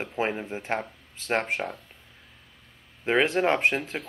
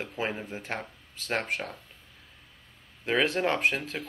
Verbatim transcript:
the point of the tap snapshot. There is an option to